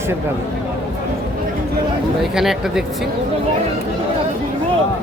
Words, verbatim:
আমরা এখানে একটা দেখছি।